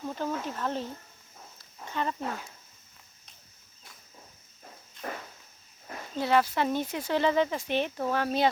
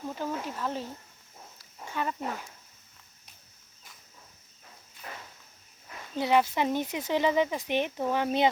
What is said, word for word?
মোটামুটি ভালোই, খারাপ না। রাফসান নিচে চলে যাইতেছে, তো আমি